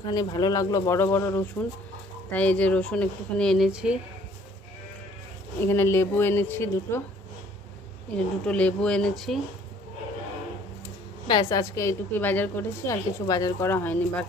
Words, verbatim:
একটুখানি ভালো লাগলো বড় বড় রসুন, তাই এই যে রসুন একটুখানি এনেছি। এখানে লেবু এনেছি দুটো, এই যে দুটো লেবু এনেছি। ব্যাস আজকে এইটুকুই বাজার করেছি, আর কিছু বাজার করা হয়নি। বাকি